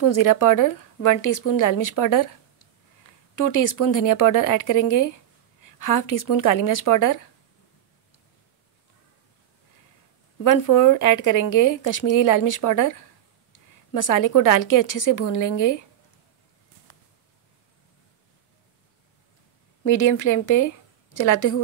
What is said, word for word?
Teaspoon ज़ीरा powder, one teaspoon लाल मिर्च powder, two teaspoon धनिया पाउडर ऐड करेंगे, हाफ टी स्पून काली मिर्च पाउडर, वन फोर ऐड करेंगे कश्मीरी लाल मिर्च पाउडर। मसाले को डाल के अच्छे से भून लेंगे। मीडियम फ्लेम पे चलाते हुए